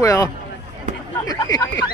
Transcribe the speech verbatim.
Well.